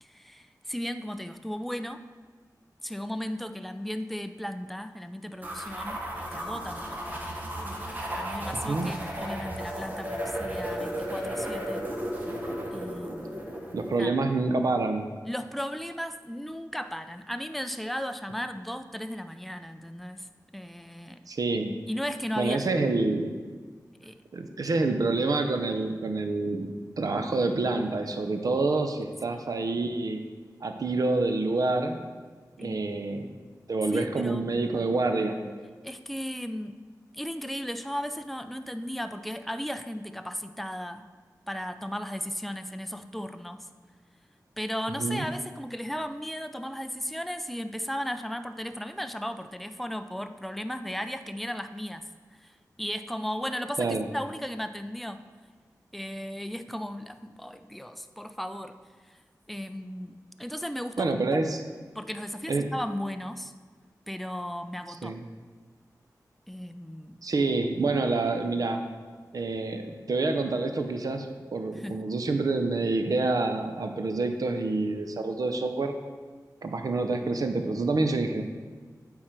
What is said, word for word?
Si bien, como te digo, estuvo bueno, llegó un momento que el ambiente planta, el ambiente producción, te agota un poco. A mí me pasó que obviamente la planta producía veinticuatro siete. Los problemas nada. nunca paran. Los problemas nunca paran. A mí me han llegado a llamar dos, tres de la mañana, ¿entendés? Eh, sí. Y no es que no bueno, había... Ese es, el, ese es el problema con el, con el trabajo de planta, y sobre todo si estás ahí a tiro del lugar, eh, te volvés sí, como un médico de guardia. Es que era increíble. Yo a veces no, no entendía porque había gente capacitada para tomar las decisiones en esos turnos. Pero no sé, a veces como que les daban miedo tomar las decisiones y empezaban a llamar por teléfono. A mí me han llamado por teléfono por problemas de áreas que ni eran las mías. Y es como, bueno, lo que pasa claro. es que es la única que me atendió. Eh, y es como, ay Dios, por favor. Eh, entonces me gustó bueno, pero es, porque los desafíos es, estaban buenos, pero me agotó. Sí, eh, sí bueno, la, mira... Eh, te voy a contar esto quizás, por, como yo siempre me dediqué a, a proyectos y desarrollo de software, capaz que no lo tenés presente, pero yo también soy ingeniero.